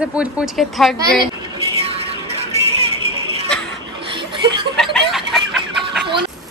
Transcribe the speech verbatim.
पूछ पूछ के थक गए।